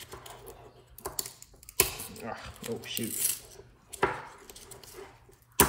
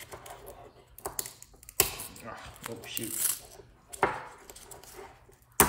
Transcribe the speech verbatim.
Oh, shoot.